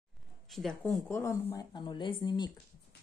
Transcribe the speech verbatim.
Și de acum încolo nu mai anulez nimic.